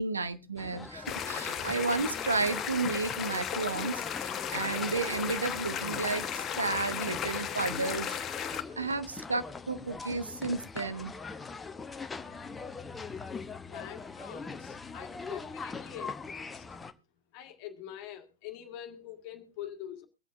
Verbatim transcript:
nightmare. I once tried to make mushroom and they ended up looking like sad little spiders. I have stuck to cookies since then. I admire anyone who can pull those off.